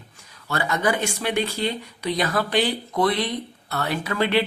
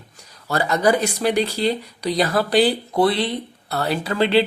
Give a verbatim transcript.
और अगर इसमें देखिए तो यहाँ पे कोई इंटरमीडिएट